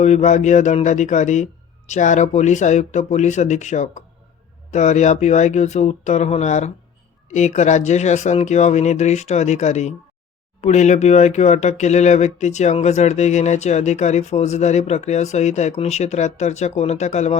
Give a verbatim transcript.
विभागीय दंडाधिकारी, चार पोलीस आयुक्त, पोलीस अधीक्षक. तर या पी वाय क्यूचं उत्तर होणार एक राज्य शासन किंवा विनिर्दिष्ट अधिकारी. पुढील पी वाय क्यू अटक केलेल्या व्यक्तीची अंगझडती घेण्याचे अधिकारी फौजदारी प्रक्रिया संहिता एकोणीसशे त्र्याहत्तरच्या कोणत्या कलमा